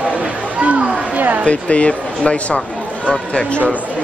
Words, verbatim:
Mm, yeah. Det, det er nice architectural